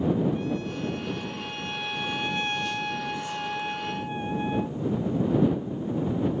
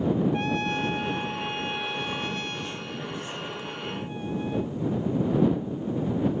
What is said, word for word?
(no speech)